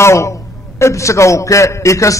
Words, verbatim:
au eti seka o ke e ka